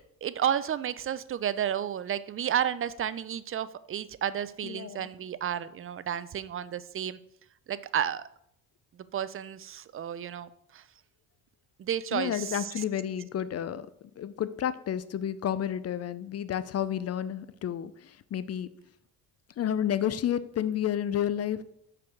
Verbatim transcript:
It also makes us together. Oh, like we are understanding each of each other's feelings, and we are, you know, dancing on the same, like uh, the person's, uh, you know, their Yeah, that is choice. actually very good, uh, good practice to be cooperative, and we that's how we learn to maybe learn how to negotiate when we are in real life.